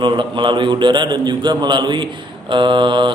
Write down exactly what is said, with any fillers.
melalui udara dan juga melalui uh,